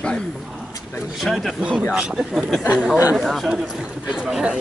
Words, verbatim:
Scheint der Frau. Ja. Oh, ja.